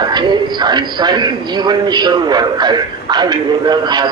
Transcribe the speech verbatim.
सांसारिक जीवनની શરૂઆત થાય આ વિરોધાભાસ